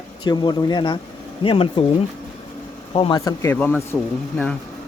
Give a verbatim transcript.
เชียงมวลตรงนี้นะเนี่ยมันสูงพอมาสังเกตว่ามันสูงนะ